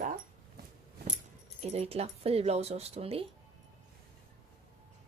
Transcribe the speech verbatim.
ఇది ఇట్లా full blouse వస్తుంది.